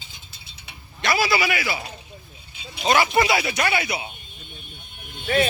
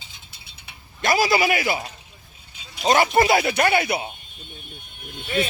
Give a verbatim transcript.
ಯಾವಂದು ಮನೆ ಇದು? ಅವ್ರ ಅಪ್ಪಂದ ಇದು ಜಾಗ ಇದು.